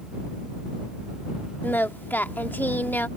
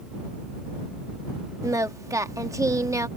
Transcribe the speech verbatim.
Mocha and Tino